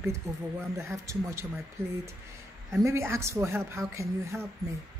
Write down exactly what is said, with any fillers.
a bit overwhelmed. I have too much on my plate, and maybe ask for help. How can you help me?